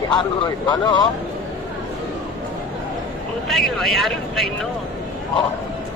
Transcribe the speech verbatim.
ಯಾರು ಹಲೋ ಗೊತ್ತಾಗಿಲ್ವಾ ಯಾರು ಅಂತ ಇನ್ನು